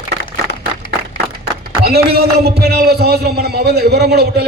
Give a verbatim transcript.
పంతొమ్మిది వందల ముప్పై నాలుగో సంవత్సరం మనం ఎవరం కూడా